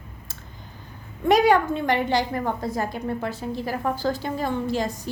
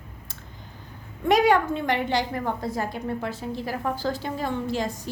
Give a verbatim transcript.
मे भी आप अपनी मैरिड लाइफ में वापस जाके अपने पर्सन की तरफ आप सोचते होंगे हम यस